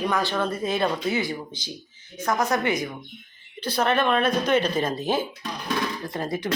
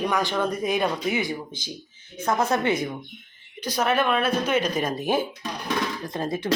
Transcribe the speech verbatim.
মাংস রাঁধিতে এইটা ভর্তি হয়ে যাব বেশি চাপা চাপি হয়ে যাব একটু সরাইলে বড়াইলে যেত এটা তুই রাঁধি হ্যাঁ রাঁধি একটু